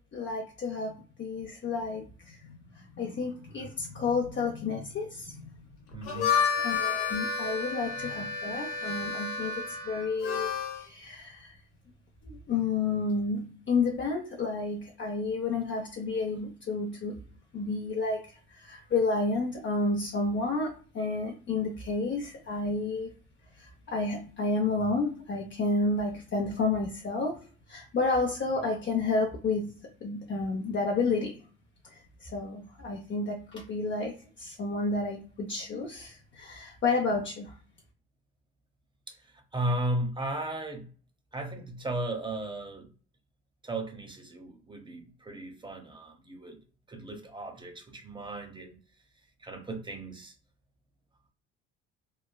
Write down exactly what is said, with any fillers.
like to have these like I think it's called telekinesis. Um, I would like to have that. Um, I think it's very um, independent. Like I wouldn't have to be able to to be like reliant on someone. And in the case I I I am alone, I can like fend for myself, but also I can help with um, that ability. So I think that could be like someone that I would choose. What about you? Um, I I think the tele uh, telekinesis would be pretty fun. Um, you would could lift objects with your mind and kind of put things